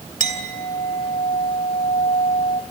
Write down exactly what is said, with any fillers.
(no speech)